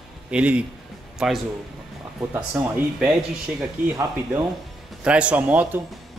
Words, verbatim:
ele faz o, a cotação aí, pede, chega aqui rapidão, traz sua moto